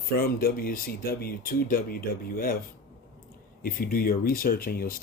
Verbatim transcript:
from W C W to W W F, if you do your research and you'll